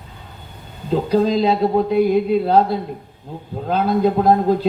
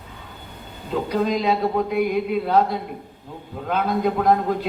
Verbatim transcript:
దుఃఖమే లేకపోతే ఏది రాదండి. నువ్వు పురాణం చెప్పడానికి వచ్చి